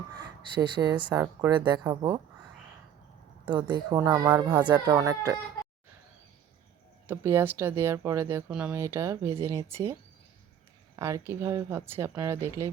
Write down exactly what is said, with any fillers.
শেষে সার্ভ করে দেখাবো। তো দেখুন আমার ভাজাটা অনেকটা, তো পেঁয়াজটা দেওয়ার পরে দেখুন আমি এটা ভেজে নিচ্ছি। আর কিভাবে ভাজছি আপনারা দেখলেই